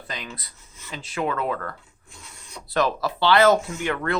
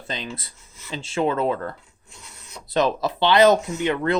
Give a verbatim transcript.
things in short order. So a file can be a real